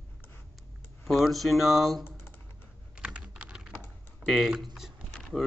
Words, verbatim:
personal date